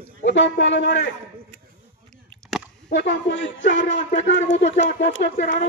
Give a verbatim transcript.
প্রথম বল ওভারে প্রথম বলে চার রান দেখার মতো চার দর্শকদের